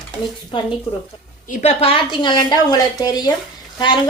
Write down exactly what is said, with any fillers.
Mix பண்ணி கொடுப்பேன். இப்போ பார்த்தீங்கன்னா உங்களுக்கு தெரியும் பாருங்க,